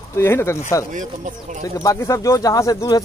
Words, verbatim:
तो यही ना सर, ठीक है। बाकी सब जो जहाँ से दूर है